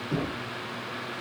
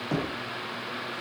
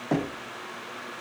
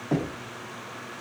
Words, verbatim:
(no speech)